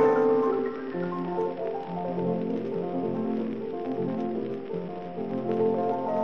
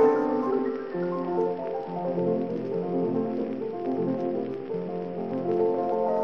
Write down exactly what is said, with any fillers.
(no speech)